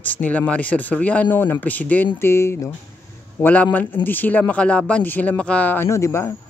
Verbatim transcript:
nila Maricel Soriano, ng presidente, no? Wala man, hindi sila makalaban, hindi sila maka ano, di ba?